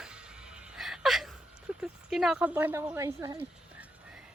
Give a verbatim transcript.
Kinakabahan ako kay San.